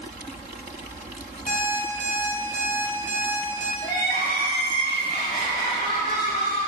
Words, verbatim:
(no speech)